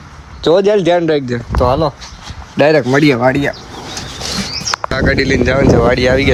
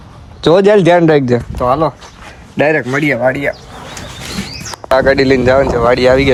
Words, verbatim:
જો જલ ધ્યાન રાખજો. તો હાલો ડાયરેક્ટ મળીએ વાડિયા. આ ગાડી લઈને જવાનું છે વાડી આવી ગયા.